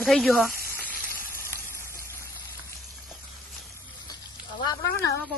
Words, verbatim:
થઈ ગયો હવે આપણે